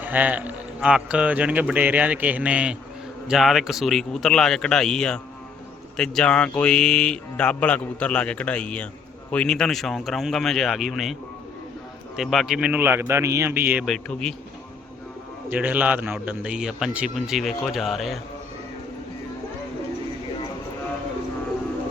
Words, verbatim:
ਹੈ ਅੱਖ ਜਾਣੀ ਕਿ ਬਟੇਰਿਆਂ 'ਚ ਕਿਸੇ ਨੇ ਜਾਂ ਤਾਂ ਕਸੂਰੀ ਕਬੂਤਰ ਲਾ ਕੇ ਕਢਾਈ ਆ ਅਤੇ ਜਾਂ ਕੋਈ ਡੱਬ ਵਾਲਾ ਕਬੂਤਰ ਲਾ ਕੇ ਕਢਾਈ ਆ। ਕੋਈ ਨਹੀਂ, ਤੁਹਾਨੂੰ ਸ਼ੌਂਕ ਕਰਾਊਂਗਾ ਮੈਂ ਜੇ ਆ ਗਈ ਹੁਣੇ। ਅਤੇ ਬਾਕੀ ਮੈਨੂੰ ਲੱਗਦਾ ਨਹੀਂ ਆ ਵੀ ਇਹ ਬੈਠੂਗੀ, ਜਿਹੜੇ ਹਾਲਾਤ ਨਾਲ ਉੱਡਣ ਦਈ ਆ। ਪੰਛੀ ਪੁੰਛੀ ਵੇਖੋ ਜਾ ਰਹੇ ਆ।